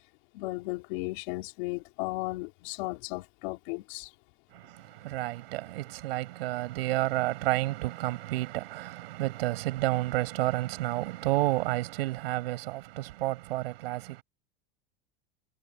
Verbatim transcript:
burger creations with all sorts of toppings. Right, it's like uh, they are uh, trying to compete with uh, sit down restaurants now, though I still have a soft spot for a classic.